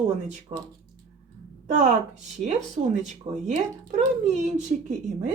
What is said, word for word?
сонечко. Так, ще в сонечко є промінчики, і ми